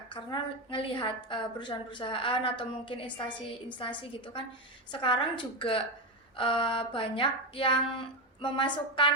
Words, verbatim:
Karena ngelihat uh, perusahaan-perusahaan atau mungkin instansi-instansi gitu kan sekarang juga uh, banyak yang memasukkan